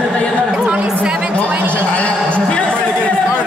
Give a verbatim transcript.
It's only seven twenty.